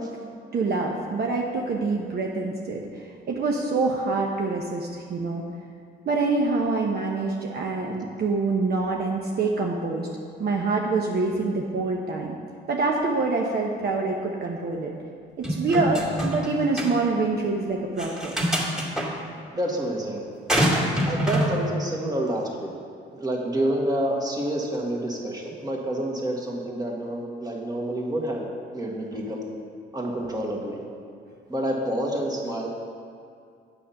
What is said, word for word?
to laugh, but I took a deep breath instead. It was so hard to resist, you know. But anyhow, I managed and to nod and stay composed. My heart was racing the whole time. But afterward, I felt proud I could control it. It's weird, but even a small win feels like a progress. That's amazing. I felt something similar last week. Like during a serious family discussion, my cousin said something that no, like normally would have made me giggle uncontrollably. But I paused and smiled